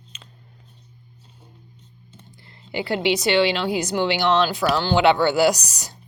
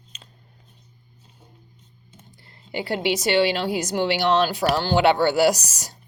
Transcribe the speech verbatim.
It could be too, you know, he's moving on from whatever this